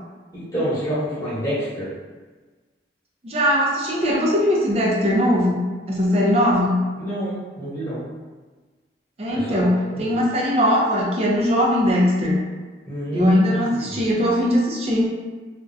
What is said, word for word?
Então, você já ouviu falar em Dexter? Já, eu assisti inteiro. Você viu esse Dexter novo? Essa série nova? Não, não vi não. É, É então. sobre? Tem uma série nova que é do jovem Dexter. Eu ainda não Hum, assisti, eu tô a fim de assistir.